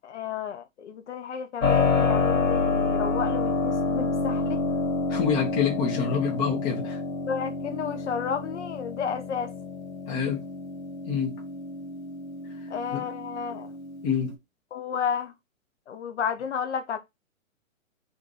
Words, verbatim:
آآ وتاني حاجة كمان يعمل لي يروّق لي ويلبس ويمسح لي. ويأكّلِك ويشرّبِك بقى وكده. ويأكّلني ويشرّبني ده أساسي. حلو. إمم. ب آآ إمم. و وبعدين هاقول لك على